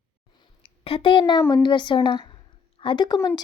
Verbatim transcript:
ಕಥೆಯನ್ನು ಮುಂದುವರಿಸೋಣ. ಅದಕ್ಕೂ ಮುಂಚೆ